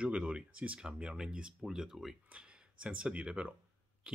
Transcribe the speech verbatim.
I giocatori si scambiano negli spogliatoi, senza dire però